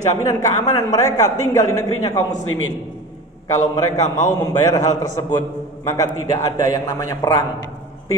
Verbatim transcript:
jaminan keamanan mereka tinggal di negerinya kaum muslimin. Kalau mereka mau membayar hal tersebut, maka tidak ada yang namanya perang,